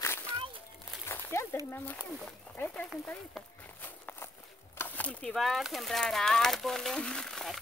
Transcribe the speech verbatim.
Siéntese, mi amor, siéntese. Ahí está sentadita. Cultivar, sembrar árboles.